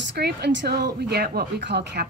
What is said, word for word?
Scrape until we get what we call cap